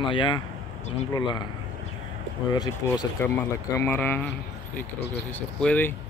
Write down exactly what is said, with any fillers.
Allá, por ejemplo, la voy a ver si puedo acercar más la cámara. Sí, creo que sí se puede.